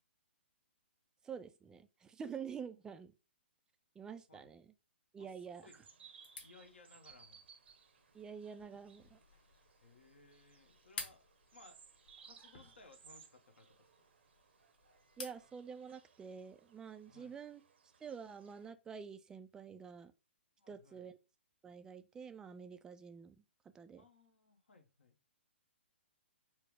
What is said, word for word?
そうですね。さんねんかんいましたね。いやいや。いやいやながらも。いやいやながらも。へえ。それはまあ活動自体は楽しかったからとか。いや、そうでもなくて、まあ自分としては、まあ仲いい先輩が、一つ上の先輩がいて、まあアメリカ人の方で。ああ、はいはい。